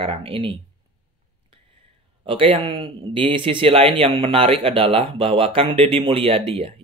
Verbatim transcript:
sekarang ini. Oke, yang di sisi lain yang menarik adalah bahwa Kang Deddy Mulyadi ya,